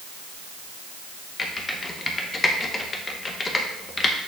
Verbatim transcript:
(no speech)